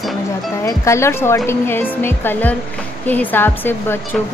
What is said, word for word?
समझ आता है। कलर सॉर्टिंग है इसमें, कलर के हिसाब से बच्चों को